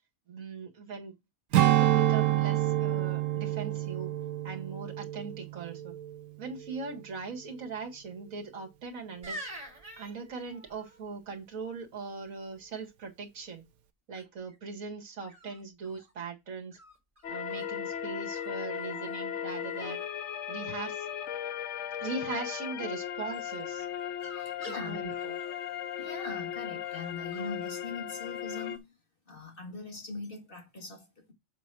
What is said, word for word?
mm, when become less uh, defensive and more authentic also. When fear drives interaction, there's often an under, undercurrent of uh, control or uh, self protection. Like uh, prison softens those patterns, uh, making space for listening rather than rehearse, rehashing the responses. Yeah, And yeah, correct. And uh, you know, listening itself is an uh, underestimated practice of